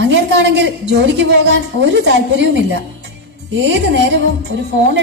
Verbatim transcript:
അങ്ങേർക്കാണെങ്കിൽ ജോലിക്ക് പോകാൻ ഒരു താല്പര്യവുമില്ല. ഏതു നേരവും ഒരു ഫോൺ